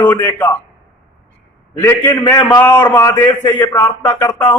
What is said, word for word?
होने का। लेकिन मैं मां और महादेव से ये प्रार्थना करता हूं